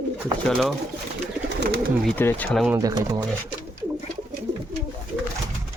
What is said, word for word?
তো চলো ভিতরের ছানাগুলো দেখাই তোমাদের।